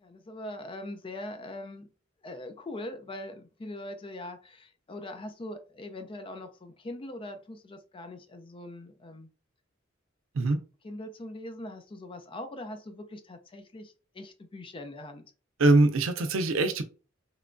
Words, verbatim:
Ja, das ist aber, ähm, sehr, ähm, äh, cool, weil viele Leute ja oder hast du eventuell auch noch so 'n Kindle oder tust du das gar nicht also, so 'n, ähm Mhm. Kindle zum Lesen, hast du so was auch oder hast du wirklich tatsächlich echte Bücher in der Hand? Ähm, ich habe tatsächlich echte